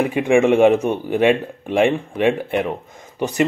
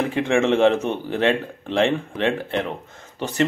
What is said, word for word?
की ट्रेड लगा रहे हो तो रेड लाइन रेड एरो। तो